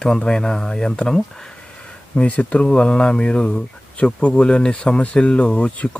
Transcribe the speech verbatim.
శక్తివంతమైన యంత్రము. మీ శత్రువు వలన మీరు చెప్పుకోలేని సమస్యల్లో చిక్కు